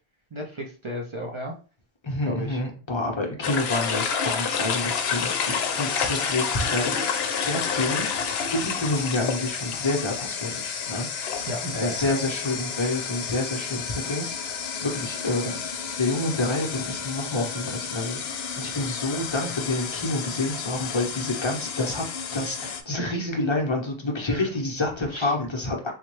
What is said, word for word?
Netflix, der ist ja auch, ja, Mhm, glaube ich. mhm. Boah, aber Kino waren ja für uns eigentlich ziemlich gut. Und deswegen, ähm, der Film diese Filme sind ja an sich schon sehr, sehr atmosphärisch, ne? Ja, Mit einer ja. sehr, sehr schönen Welt und sehr, sehr schönen Settings. Wirklich, äh, der Junge, der Reihe bringt das noch mal auf 'n neues Level. Und ich bin so dankbar, den im Kino gesehen zu haben, weil diese ganz das hat das diese riesige Leinwand und wirklich richtig satte Farben, das hat